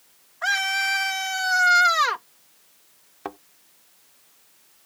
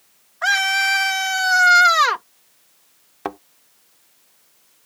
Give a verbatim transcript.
(no speech)